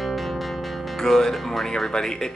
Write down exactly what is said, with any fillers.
Good morning, everybody. It